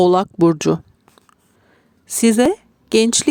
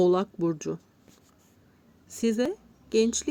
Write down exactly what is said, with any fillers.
Oğlak burcu. Size gençlik